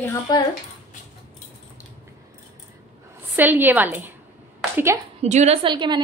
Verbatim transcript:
यहाँ पर सेल ये वाले, ठीक है, ड्यूरासेल के मैंने